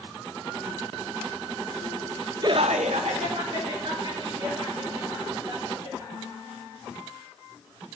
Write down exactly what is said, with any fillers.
(no speech)